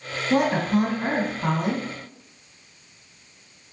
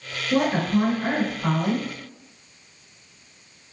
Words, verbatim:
What upon earth, Polly?